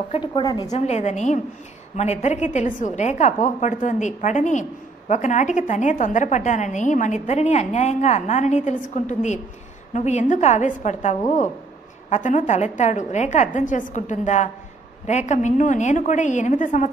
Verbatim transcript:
ఒక్కటి కూడా నిజం లేదని మన ఇద్దరికీ తెలుసు. రేఖ అపోహపడుతోంది. పడని, ఒకనాటికి తనే తొందరపడ్డానని, మన ఇద్దరిని అన్యాయంగా అన్నానని తెలుసుకుంటుంది. నువ్వు ఎందుకు ఆవేశపడతావు? అతను తలెత్తాడు. రేఖ అర్థం చేసుకుంటుందా? రేఖ, మిన్ను, నేను కూడా ఈ ఎనిమిది సంవత్సరాలు